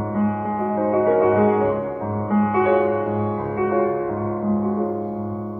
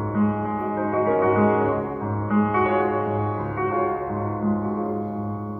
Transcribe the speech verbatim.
(no speech)